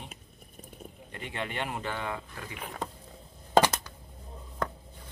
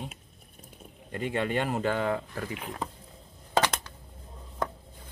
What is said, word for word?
Jadi kalian mudah tertipu.